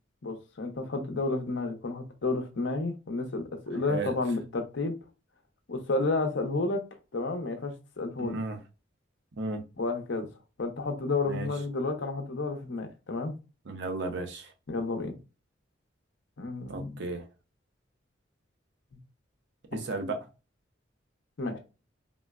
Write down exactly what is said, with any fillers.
بص، انت تحط دولة في دماغك وانا احط دولة في دماغي، ونسأل أسئلة حلو. طبعا بالترتيب. والسؤال اللي انا اسأله لك تمام ما ينفعش تسأله لي، مم. مم. وهكذا. فانت حط دولة في دماغك ماشي. دلوقتي، انا احط دولة في دماغي. تمام. يلا يا باشا. يلا بينا. مم. اوكي، اسأل بقى. ماشي.